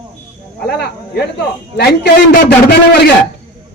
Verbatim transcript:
ಲಂಕೆಯಿಂದ ದಡದನೆವರೆಗೆ